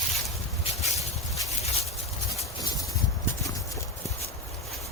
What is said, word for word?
(no speech)